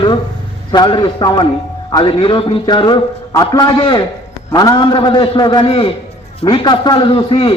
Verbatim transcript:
Salary ఇస్తామని అది నిరూపించారు. అట్లాగే మన ఆంధ్రప్రదేశ్లో కానీ మీ కష్టాలు చూసి